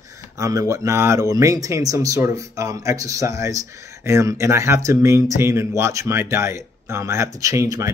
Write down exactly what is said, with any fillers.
um, and whatnot, or maintain some sort of um, exercise, and, and I have to maintain and watch my diet. Um, I have to change my